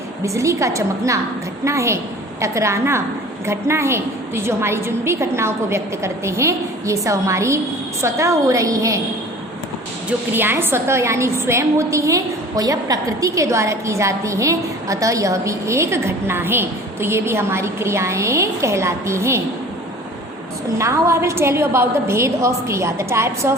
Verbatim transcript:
बिजली का चमकना घटना है, टकराना घटना है। तो जो हमारी जिन भी घटनाओं को व्यक्त करते हैं ये सब हमारी स्वतः हो रही हैं। जो क्रियाएं स्वतः यानी स्वयं होती हैं और यह प्रकृति के द्वारा की जाती हैं, अतः यह भी एक घटना है। तो ये भी हमारी क्रियाएं कहलाती हैं। So now I will tell you about the भेद of क्रिया, the types of